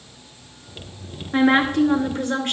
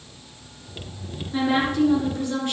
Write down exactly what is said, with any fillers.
I'm acting on the presumption